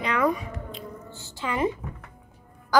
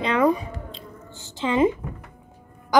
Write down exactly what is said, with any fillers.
Now it's ten.